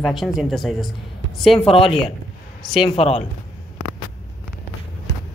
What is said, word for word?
action synthesizes. Same for all here, same for all.